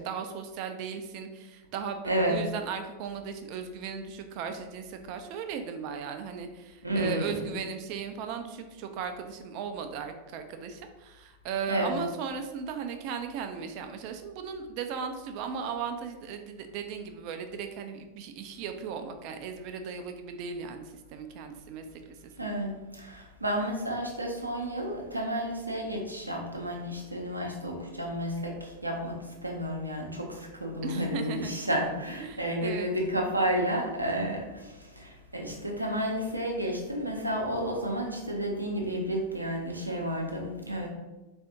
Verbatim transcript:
Daha sosyal değilsin. Daha o Evet. yüzden erkek olmadığı için özgüvenin düşük, karşı cinse karşı öyleydim ben yani. Hani e, Hmm. özgüvenim şeyim falan düşüktü. Çok arkadaşım olmadı, erkek arkadaşım. E, ama Evet. sonrasında hani kendi kendime şey yapmaya çalıştım. Bunun dezavantajı bu ama avantajı de- de- dediğin gibi böyle direkt hani bir şey- işi yapıyor olmak. Yani ezbere dayalı gibi değil yani sistemin kendisi, meslek lisesi. Evet. Ben mesela işte son yıl temel liseye geçiş yaptım. Hani işte üniversite okuyacağım, meslek yapmak istemiyorum yani. Çok sıkıldım hani bu işten e, gibi Evet. bir kafayla. E, e, işte temel liseye geçtim. Mesela o, o zaman işte dediğin gibi hibritti yani şey vardı.